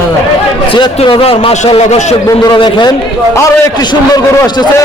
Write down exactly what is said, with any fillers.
ছিয়াত্তর হাজার। মাশাআল্লাহ দর্শক বন্ধুরা দেখেন আরো একটি সুন্দর গরু আসতেছে।